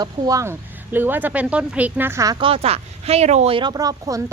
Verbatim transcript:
พวงหรือว่าจะเป็นต้นพริกนะคะก็จะให้โรยรอบๆโคน